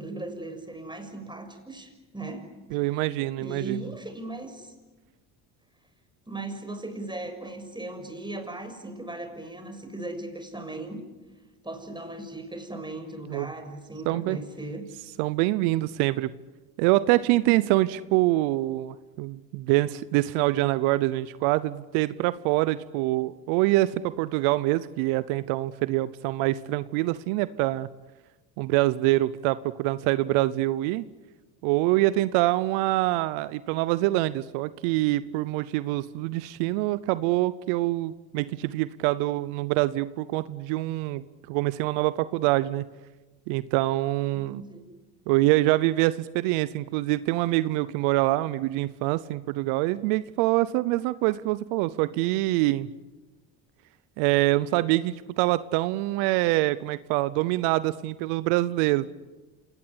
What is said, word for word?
os brasileiros serem mais simpáticos, né? Eu imagino, imagino. E, enfim, mas, mas se você quiser conhecer um dia, vai sim que vale a pena. Se quiser dicas também, posso te dar umas dicas também de lugares, assim, São para bem, conhecer. são bem-vindos sempre. Eu até tinha intenção de, tipo, desse, desse final de ano agora, dois mil e vinte e quatro, de ter ido pra fora, tipo, ou ia ser pra Portugal mesmo, que até então seria a opção mais tranquila, assim, né, pra um brasileiro que tá procurando sair do Brasil ir, ou ia tentar uma, ir pra Nova Zelândia, só que por motivos do destino, acabou que eu meio que tive que ficar do- no Brasil por conta de um, que eu comecei uma nova faculdade, né, então Entendi. eu ia já viver essa experiência. Inclusive, tem um amigo meu que mora lá, um amigo de infância em Portugal, e ele meio que falou essa mesma coisa que você falou. Só que é, eu não sabia que tipo tava tão, é, como é que fala, dominado assim pelos brasileiros.